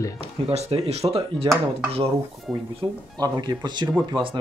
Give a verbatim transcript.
Мне кажется, это что-то идеально вот в жару какую-нибудь. Ну, ладно, окей, после любой пивасной